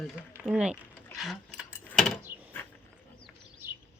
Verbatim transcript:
नाही